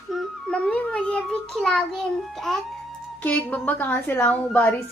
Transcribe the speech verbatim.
Mummy मुझे भी खिलाओगे केक? केक मम्मा कहाँ से लाऊं, बारिश